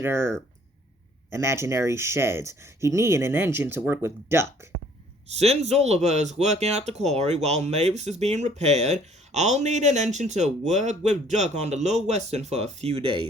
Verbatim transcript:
imaginary sheds. He'd need an engine to work with Duck. Since Oliver is working at the quarry while Mavis is being repaired, I'll need an engine to work with Duck on the Little Western for a few days.